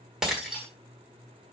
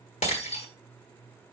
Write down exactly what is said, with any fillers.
(no speech)